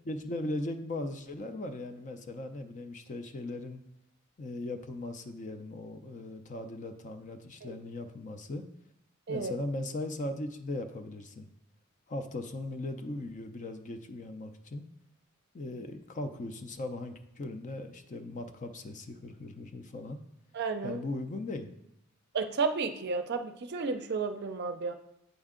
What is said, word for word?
geçilebilecek bazı şeyler var yani mesela ne bileyim işte şeylerin e, yapılması diyelim o e, tadilat tamirat işlerinin yapılması mesela Evet. mesai saati içinde yapabilirsin. Hafta sonu millet uyuyor biraz geç uyanmak için. E, kalkıyorsun sabahın köründe işte matkap sesi hır hır hır hır falan. Yani bu Aynen. uygun değil. E tabii ki ya. Tabii ki hiç öyle bir şey olabilir mi abi ya?